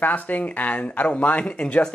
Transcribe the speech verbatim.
fasting, and I don't mind ingesting